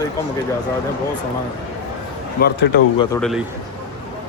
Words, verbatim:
ਘੁੰਮ ਕੇ ਜਾ ਸਕਦੇ ਹੋ, ਬਹੁਤ ਸੋਹਣਾ ਵਰਥ ਇਟ ਹੋਊਗਾ ਤੁਹਾਡੇ ਲਈ।